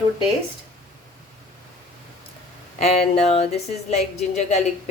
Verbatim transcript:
to taste. And uh, this is like ginger garlic